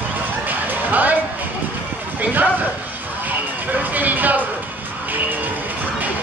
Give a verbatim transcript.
Nine, eight dozen, fifteen dozen.